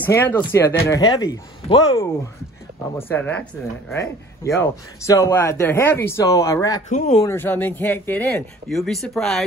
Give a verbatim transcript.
handles here that are heavy. Whoa, almost had an accident, right? Yo, so uh, they're heavy, so a raccoon or something can't get in. You'll be surprised.